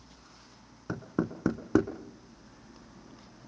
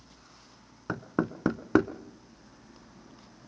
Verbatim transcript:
(no speech)